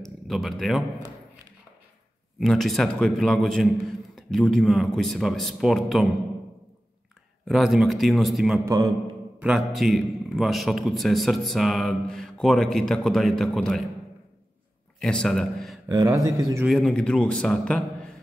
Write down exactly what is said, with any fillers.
dobar deo. Znači sat koji je prilagođen ljudima koji se bave sportom, raznim aktivnostima, pa prati vaš otkucaj srca, korak i tako dalje, tako dalje. E sada, razlika između jednog i drugog sata